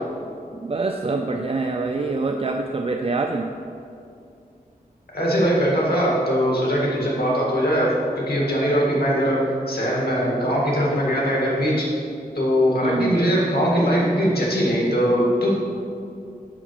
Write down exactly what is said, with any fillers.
बस सब बढ़िया है भाई। और क्या कुछ कर रहे थे आज? ऐसे भाई बैठा था तो सोचा कि तुमसे बात बात हो जाए, क्योंकि अब जान ही रहो कि मैं इधर शहर में गांव की तरफ में गया था इधर बीच। तो हालांकि हम्म। मुझे गांव की लाइफ उतनी जची नहीं, तो तुम